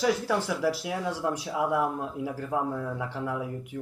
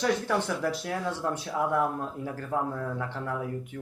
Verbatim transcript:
Cześć, witam serdecznie, nazywam się Adam i nagrywamy na kanale YouTube